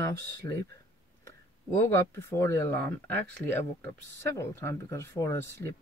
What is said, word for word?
Now sleep. Woke up before the alarm. Actually, I woke up several times because I fall asleep